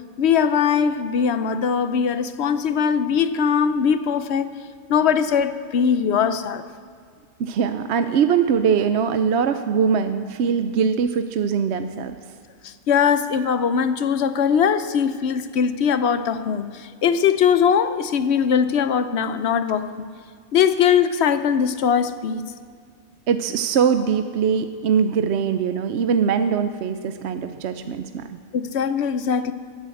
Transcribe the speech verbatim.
Be a wife, be a mother, be a responsible, be calm, be perfect. Nobody said be yourself. Yeah, and even today, you know, a lot of women feel guilty for choosing themselves. Yes, if a woman choose a career, she feels guilty about the home. If she choose home, she feels guilty about no- not working. This guilt cycle destroys peace. It's so deeply ingrained, you know, even men don't face this kind of judgments, man. Exactly, exactly.